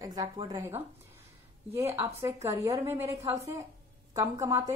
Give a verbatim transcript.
Exact word रहेगा। ये आपसे करियर में मेरे ख्याल से कम कमाते